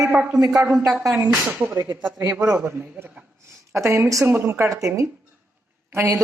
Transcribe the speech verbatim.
पाक तुम्ही काढून टाका आणि नुसतं खोबरं घेता तर हे बरोबर नाही बरं का. आता हे मिक्सरमधून काढते मी आणि